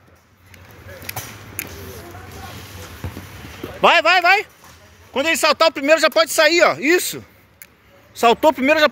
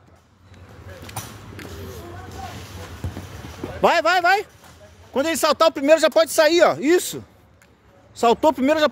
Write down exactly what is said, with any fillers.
Vai, vai, vai. Quando ele saltar o primeiro já pode sair, ó. Isso. Saltou o primeiro já